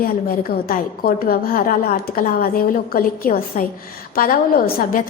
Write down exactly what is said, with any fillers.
మెరుగవుతాయి. Court వ్యవహారాలు, ఆర్థిక లావాదేవీలు కొలిక్కి వస్తాయి. పదవులు, సభ్యత